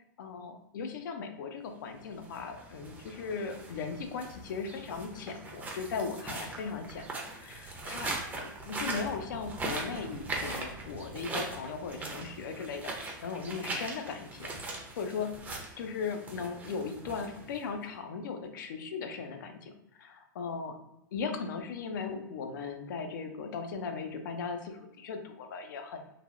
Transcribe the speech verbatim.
哦，尤其像美国这个环境的话，嗯，就是人际关系其实非常浅薄，就是在我看来非常浅薄。那是没有像国内一些我的一些朋友或者同学之类的能有那么深的感情，或者说就是能有一段非常长久的持续的深的感情。呃，也可能是因为我们在这个到现在为止搬家的次数的确多了，也很